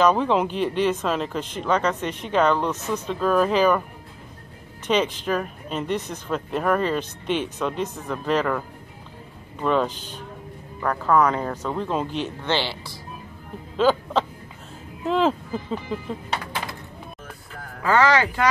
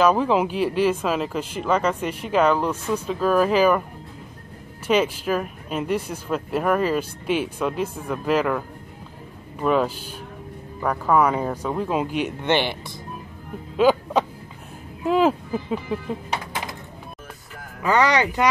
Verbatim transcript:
Y'all, we gonna get this, honey, because she, like I said, she got a little sister girl hair texture, and this is for, her hair is thick, so this is a better brush by Conair, so we're gonna get that. All right, time.